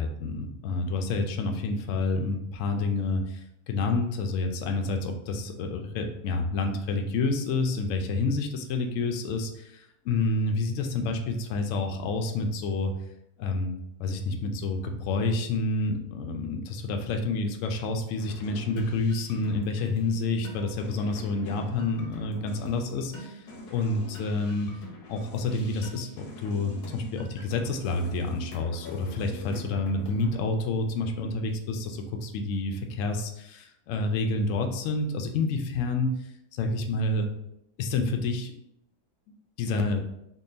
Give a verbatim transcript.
Äh, du hast ja jetzt schon auf jeden Fall ein paar Dinge genannt. Also jetzt einerseits, ob das äh, re ja, Land religiös ist, in welcher Hinsicht es religiös ist. Hm, wie sieht das denn beispielsweise auch aus mit so, ähm, weiß ich nicht, mit so Gebräuchen, ähm, dass du da vielleicht irgendwie sogar schaust, wie sich die Menschen begrüßen, in welcher Hinsicht, weil das ja besonders so in Japan äh, ganz anders ist. Und ähm, auch außerdem, wie das ist, ob du zum Beispiel auch die Gesetzeslage dir anschaust oder vielleicht, falls du da mit einem Mietauto zum Beispiel unterwegs bist, dass du guckst, wie die Verkehrsregeln äh, Regeln dort sind. Also inwiefern, sage ich mal, ist denn für dich dieser